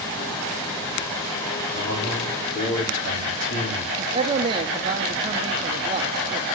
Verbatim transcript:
Oh, good timing. Mhm. Government advances come from what?